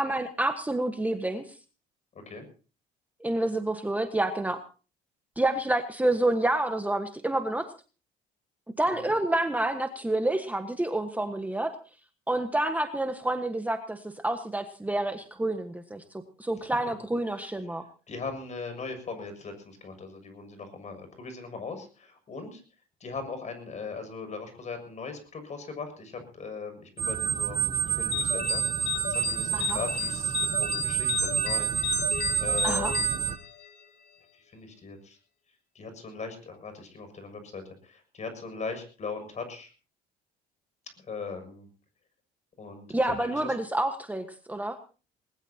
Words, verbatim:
Mein absolut Lieblings. Okay. Invisible Fluid, ja, genau. Die habe ich vielleicht für so ein Jahr oder so, habe ich die immer benutzt. Dann irgendwann mal, natürlich, haben die die umformuliert. Und dann hat mir eine Freundin gesagt, dass es aussieht, als wäre ich grün im Gesicht. So, so ein kleiner grüner Schimmer. Die haben eine neue Formel jetzt letztens gemacht, also die wurden sie noch mal, probier sie noch mal aus. Und die haben auch ein, äh, also La Roche-Posay hat ein neues Produkt rausgebracht. Ich habe, äh, ich bin bei denen so im E-Mail-Newsletter. Jetzt haben die mir so eine Gratis-Probe geschickt von den neuen. Äh, Aha. Wie finde ich die jetzt? Die hat so einen leicht, ach, warte, ich gehe mal auf deren Webseite. Die hat so einen leicht blauen Touch. Ähm, und ja, aber nur, wenn du es aufträgst, oder?